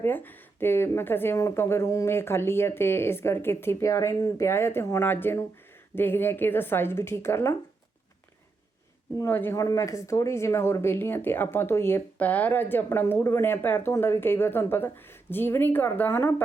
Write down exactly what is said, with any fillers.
ਪਿਆ ਤੇ ਮੈਂ ਕਿਹਾ ਸੀ ਹੁਣ ਕਿਉਂਕਿ ਰੂਮ ਇਹ ਖਾਲੀ ਹੈ ਤੇ ਇਸ ਕਰਕੇ ਇੱਥੇ ਪਿਆ ਰਹਿ ਪਿਆ ਹੈ ਤੇ ਹੁਣ ਅੱਜ ਇਹਨੂੰ ਦੇਖਦੇ ਹਾਂ ਕਿ ਇਹਦਾ ਸਾਈਜ਼ ਵੀ ਠੀਕ ਕਰ ਲਾਂ। ਲਓ ਜੀ ਹੁਣ ਮੈਂ ਕਿਹਾ ਥੋੜ੍ਹੀ ਜਿਹੀ ਮੈਂ ਹੋਰ ਵਿਹਲੀ ਹਾਂ ਅਤੇ ਆਪਾਂ ਧੋਈਏ ਪੈਰ। ਅੱਜ ਆਪਣਾ ਮੂਡ ਬਣਿਆ ਪੈਰ ਧੋਣ ਦਾ ਵੀ। ਕਈ ਵਾਰ ਤੁਹਾਨੂੰ ਪਤਾ ਜੀਅ ਵੀ ਨਹੀਂ ਕਰਦਾ ਹੈ ਨਾ